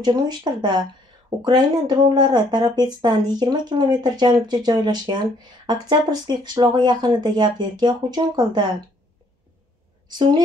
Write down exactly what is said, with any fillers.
Uyushtirdi. Ukraina dronlari Tarapetsdan yigirma kilometr janubda joylashgan Oktyabrskiy qishlog'i yaqinidagi obyektga hujum qildi. Sun'iy